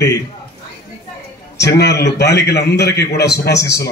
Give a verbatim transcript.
చిన్నారులు బాలికలందరికీ కూడా శుభాశీస్సులు